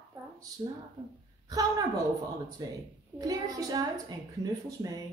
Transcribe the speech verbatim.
Slapen. Gauw naar boven alle twee. Kleertjes uit en knuffels mee.